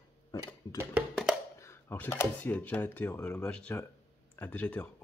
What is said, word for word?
un, deux. Alors je sais que celle-ci a déjà été, euh, l'emballage a déjà été